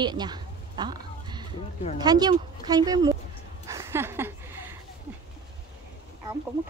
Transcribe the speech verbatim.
nhỉ đó khanh chứ khanh với mu ông cũng